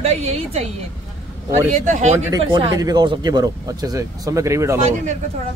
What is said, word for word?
यही चाहिए और ये तो है क्वांटिटी क्वांटिटी भी और सबकी भरो अच्छे से, सब में ग्रेवी डालो। मेरे को थोड़ा